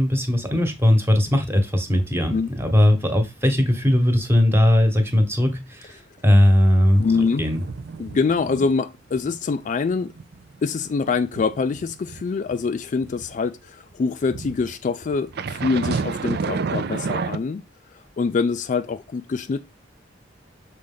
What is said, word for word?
ein bisschen was angesprochen, und zwar das macht etwas mit dir. Mhm. Aber auf welche Gefühle würdest du denn da, sag ich mal, zurück, äh, zurückgehen? Genau, also es ist zum einen, ist es ein rein körperliches Gefühl. Also ich finde, dass halt hochwertige Stoffe fühlen sich auf dem Körper besser an. Und wenn es halt auch gut geschnitten